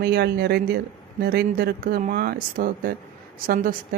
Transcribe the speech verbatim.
உண்மையால் நிறைந்த நிறைந்திருக்குமா ஸ்தோத்திர சந்தோஷத்தை